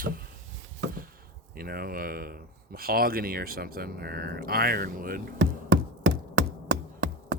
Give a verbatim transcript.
you know, uh, mahogany or something, or ironwood.